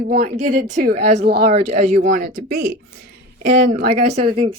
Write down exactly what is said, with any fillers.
You want get it to as large as you want it to be. And like I said, I think